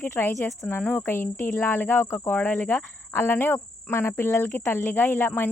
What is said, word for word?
Try చేస్తున్నాను. ఒక ఇంటి ఇల్లాలుగా, ఒక కోడలుగా, అలానే మన పిల్లలకి తల్లిగా ఇలా మంచి